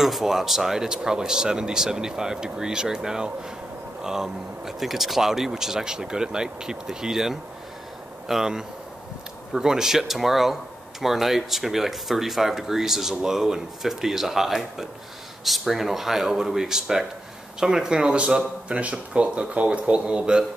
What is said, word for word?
Beautiful outside. It's probably seventy, seventy-five degrees right now. Um, I think it's cloudy, which is actually good at night. Keep the heat in. Um, we're going to shit tomorrow. Tomorrow night it's going to be like thirty-five degrees is a low and fifty is a high. But spring in Ohio, what do we expect? So I'm going to clean all this up, finish up the call with Colton a little bit.